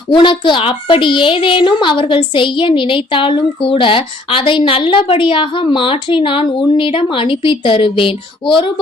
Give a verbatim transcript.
உனக்கு அப்படி ஏதேனும் அவர்கள் செய்ய நினைத்தாலும் கூட அதை நல்லபடியாக மாற்றி நான் உன்னிடம் அனுப்பி தருவேன். ஒரு